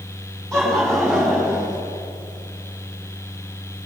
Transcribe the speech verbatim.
(no speech)